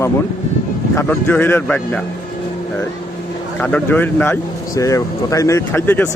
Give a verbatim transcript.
মামুন কাদর জহিরের বাগনা কাদর জহির নাই, সে কোথায় নেই খাইতে গেছে।